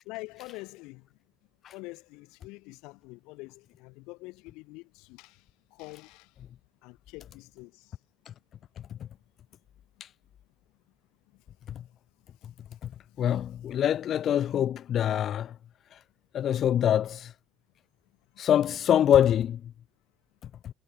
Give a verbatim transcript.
Like honestly, honestly, it's really disheartening. Honestly, and the government really need to come and check these things. Well, let let us hope that let us hope that some somebody